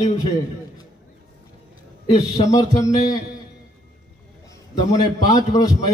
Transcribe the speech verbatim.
છે એ સમર્થનને તમને પાંચ વર્ષ